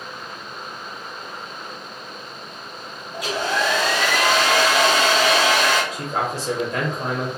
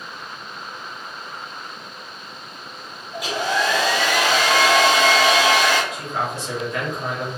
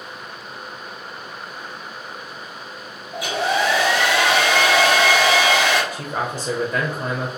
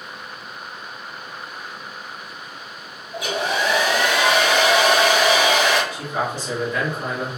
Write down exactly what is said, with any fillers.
Chief Officer would then climb up